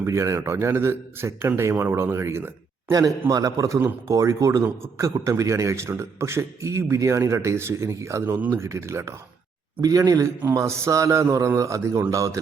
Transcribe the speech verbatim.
ബിരിയാണി കേട്ടോ. ഞാനിത് സെക്കൻഡ് ടൈമാണ് ഇവിടെ വന്ന് കഴിക്കുന്നത്. ഞാൻ മലപ്പുറത്തു നിന്നും കോഴിക്കോട് നിന്നും ഒക്കെ കുട്ടൻ ബിരിയാണി കഴിച്ചിട്ടുണ്ട്. പക്ഷേ ഈ ബിരിയാണിയുടെ ടേസ്റ്റ് എനിക്ക് അതിനൊന്നും കിട്ടിയിട്ടില്ല കേട്ടോ. ബിരിയാണിയിൽ മസാല എന്ന് പറയുന്നത് അധികം ഉണ്ടാവത്തില്ല.